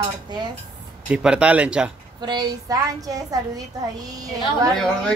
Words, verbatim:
Ortiz. Dispartale, Cha. Freddy Sánchez, saluditos ahí.